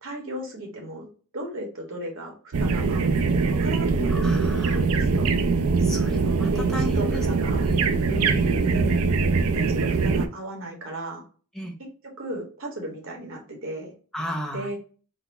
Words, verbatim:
大量すぎても、どれとどれが負担がかかるのかわからなくなってしまうんですよ。それもまた大一度変ですね。肩が一度肩が合わないから、ええ。結局パズルみたいになってて、で、ああ。